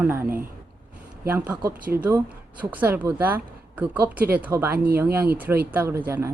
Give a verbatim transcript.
나네. 양파 껍질도 속살보다 그 껍질에 더 많이 영양이 들어있다 그러잖아요.